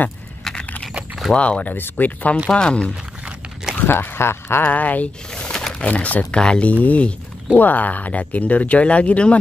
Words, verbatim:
Wow, ada biskuit fam-fam. Hahaha, enak sekali. Wah, ada Kinder Joy lagi teman.